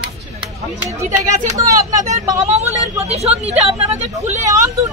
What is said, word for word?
জিতে গেছে তো আপনাদের বাম আমলের প্রতিশোধ নিতে আপনারা যে খুলে আম